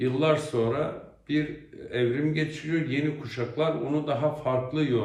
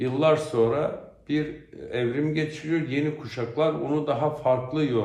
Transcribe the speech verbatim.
Yıllar sonra bir evrim geçiriyor. Yeni kuşaklar onu daha farklı